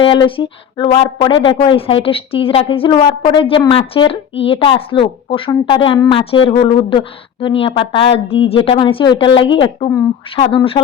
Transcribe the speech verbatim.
লইয়া লইছি। লোয়ার পরে দেখো এই সাইডে স্টিচ রাখিছি। লোয়ার পরে যে মাছের ইয়েটা আসলো পোষণটারে আমি মাছের হলুদ ধনিয়া পাতা দি যেটা বানিয়েছি ওইটার লাগি একটু স্বাদ অনুসারে